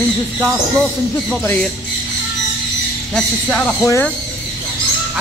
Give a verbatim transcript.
ننجز كاسلو وننجز بطريق. نفس السعر اخويا.